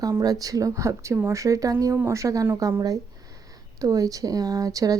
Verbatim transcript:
কামড়াচ্ছিল, ভাবছি মশারি টাঙিয়েও মশা কেন কামড়ায়। তো ওই ছেঁড়া